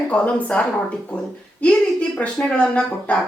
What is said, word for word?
Columns R not equal. ಈ ರೀತಿ ಪ್ರಶ್ನೆಗಳನ್ನ ಕೊಟ್ಟಾಗ